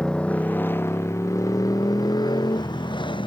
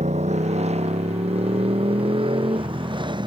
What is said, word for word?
(no speech)